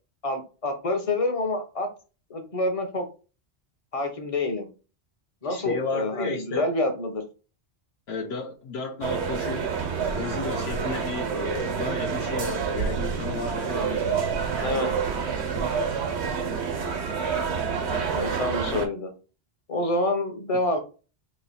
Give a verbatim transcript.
At, atları severim ama at ırklarına çok hakim değilim. Nasıl? Şey vardı ya işte. Güzel bir at mıdır? E, dört nal koşu hızlıdır şeklinde bir böyle bir şey var. Yani evet. Sana söyledi. O zaman devam.